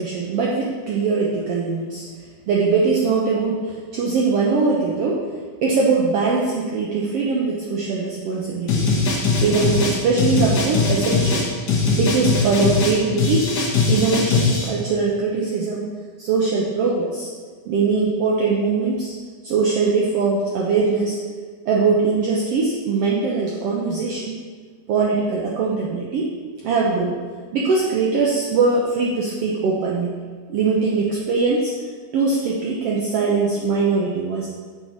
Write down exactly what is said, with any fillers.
expression, but with clear ethical limits. The debate is not about choosing one over the other, it's about balancing creative freedom with social responsibility. Freedom of expression is often essential because allows creativity, innovation, cultural criticism, social progress. Many important movements, social reforms, awareness about injustice, mental health conversation, political accountability have grown because creators were free to speak openly. Limiting experience too strictly can silence minority voices.